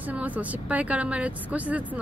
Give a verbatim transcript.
私もそう失敗から生まれる少しずつの